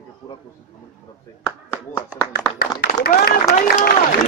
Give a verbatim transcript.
पूरा कोशिश हमारी तरफ से वो अच्छा